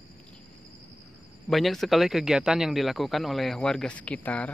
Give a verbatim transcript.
Banyak sekali kegiatan yang dilakukan oleh warga sekitar